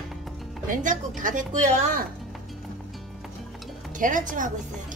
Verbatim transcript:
된장국 다 됐고요. 계란찜 하고 있어요.